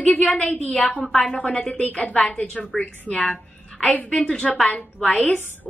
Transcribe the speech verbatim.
To give you an idea kung paano ko natitake advantage ng perks niya, I've been to Japan twice.